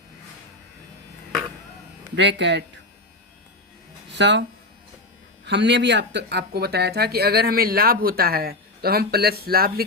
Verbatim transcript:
Bracket. सौ हमने अभी आप तो, आपको बताया था कि अगर हमें लाभ होता है तो हम प्लस लाभ लिख